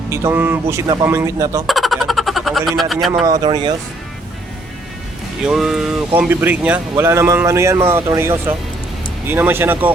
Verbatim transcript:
Itong busit na pamingwit na to. Yan. Tanggalin natin yan mga katornikels. Yung combi brake nya, wala namang ano yan mga katornikels. Oh. Hindi naman siya nagko